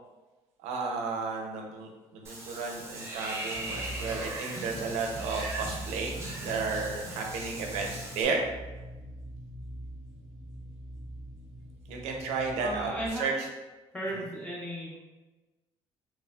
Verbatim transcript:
uh, nabu- nabuturan ang tagong as well. I think there's a lot of cosplay. There are happening events there. You can try that Uh, I out. Search. haven't heard any